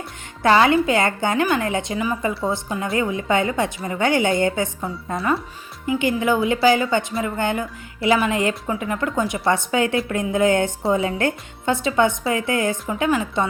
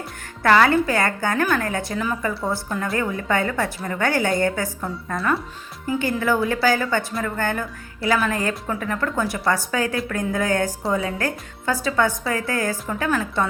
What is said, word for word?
తాలింపు వేయగానే మనం ఇలా చిన్న ముక్కలు కోసుకున్నవి ఉల్లిపాయలు పచ్చిమిరపకాయలు ఇలా వేపేసుకుంటున్నాను. ఇంక ఇందులో ఉల్లిపాయలు పచ్చిమిరపకాయలు ఇలా మనం వేపుకుంటున్నప్పుడు కొంచెం పసుపు అయితే ఇప్పుడు ఇందులో వేసుకోవాలండి. ఫస్ట్ పసుపు అయితే వేసుకుంటే మనకు